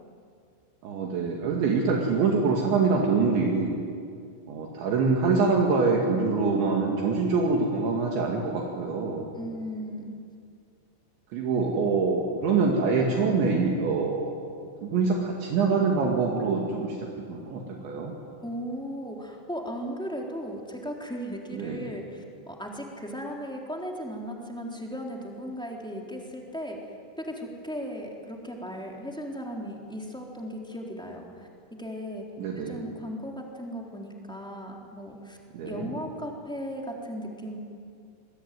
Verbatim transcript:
어 네. 아 근데 일단 기본적으로 사람이랑 동물이 어 다른 한 사람과의 교류로만은 정신적으로도 건강하지 않을 것 같고요. 음. 그리고 어 그러면 아예 처음에 이 어 두 분이서 같이 나가는 방법으로 좀 시작해 보는 건 어떨까요? 오. 어 안 그래도 제가 그 얘기를 네. 어 아직 그 사람에게 꺼내진 않았지만 주변에 누군가에게 얘기했을 때 되게 좋게 그렇게 말해 준 사람이 있었던 게 기억이 나요. 이게 요즘 네네. 광고 같은 거 보니까 뭐 네. 영어 카페 같은 느낌